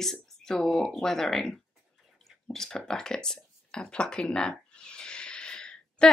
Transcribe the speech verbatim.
for weathering. I'll just put brackets, uh, plucking there.